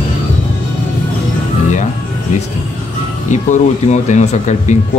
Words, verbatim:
Ya, listo. Y por último tenemos acá el pin